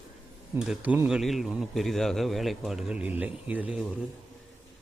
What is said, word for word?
இந்த தூண்களில் ஒன்றும் பெரிதாக வேலைப்பாடுகள் இல்லை. இதிலே ஒரு